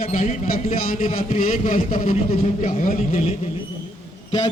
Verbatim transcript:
गाडीत टाकले आणि रात्री एक वाजता पोलीस स्टेशनच्या हवाली केले.